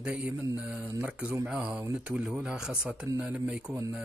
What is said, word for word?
دائما نركزوا معها ونتولهوا لها، خاصة لما يكون